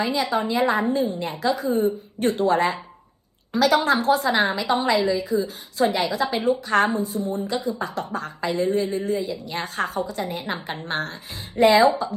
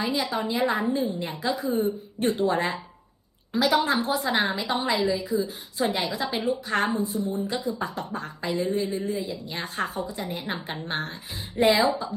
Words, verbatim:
เนี่ยตอนนี้ล้านหนึ่งเนี่ยก็คืออยู่ตัวแล้วไม่ต้องทำโฆษณาไม่ต้องอะไรเลยคือส่วนใหญ่ก็จะเป็นลูกค้ามุนซุมุนก็คือปากต่อปากไปเรื่อยๆเรื่อยๆอย่างเงี้ยค่ะเขาก็จะแนะนำกันมาแล้ว